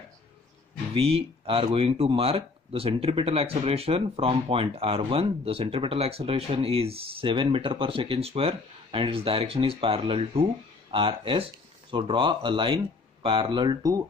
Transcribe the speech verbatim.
we are going to mark the centripetal acceleration from point R one. The centripetal acceleration is seven meter per second square and its direction is parallel to R S. So draw a line parallel to